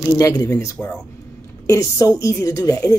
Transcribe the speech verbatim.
be negative in this world. It is so easy to do that. It is